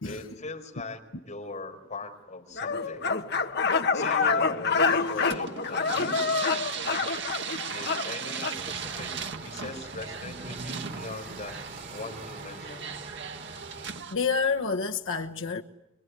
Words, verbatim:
It feels like you're part of something. See you for production. Did any specific pieces resonate with you beyond that one you mentioned? There was a sculpture